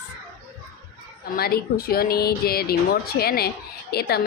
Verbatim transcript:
તમારી ખુશીઓની જે રિમોટ છે ને એ તમે